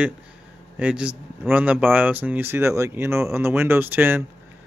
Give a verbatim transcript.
it, hey, just run the BIOS and you see that, like, you know, on the Windows ten